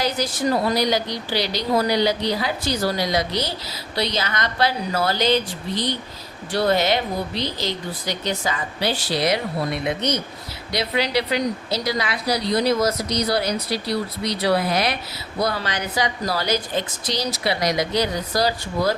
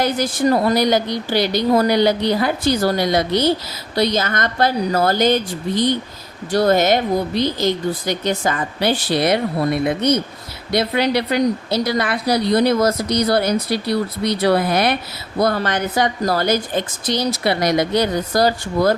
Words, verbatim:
Digitalisation होने लगी, trading होने लगी, हर चीज़ होने लगी, तो यहाँ पर नॉलेज भी जो है वो भी एक दूसरे के साथ में शेयर होने लगी। डिफरेंट डिफरेंट इंटरनेशनल यूनिवर्सिटीज़ और इंस्टीट्यूट्स भी जो हैं वो हमारे साथ नॉलेज एक्सचेंज करने लगे, रिसर्च वर्क